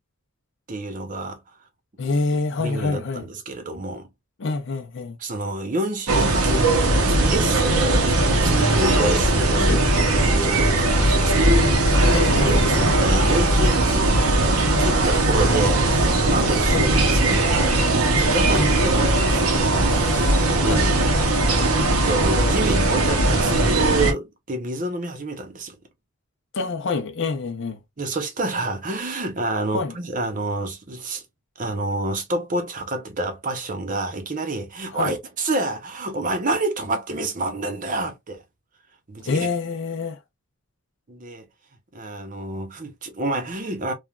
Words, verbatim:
っていうのがええ、はいメニューだっはいはい。たんですけれども、ええええええ。そのよん種類の中で、S っていう太い S の部分を使ったミルキー味っていったところで、まあ、おっしゃるんですけども、カレーパンってまあ、と地面に置いてあった水で水を飲み始めたんですよね。ああ、はい。ええええええ。で、そしたら、あの、はい。あの、しあの、ストップウォッチ測ってたパッションが、いきなり、おい、はい。つや、お前何止まって水飲んでんだよって、ぶちえ切れ。え。で、あの、ちお前、あ